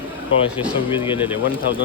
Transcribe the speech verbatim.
सोळाशे सव्वीस गेलेले वन थाउजंड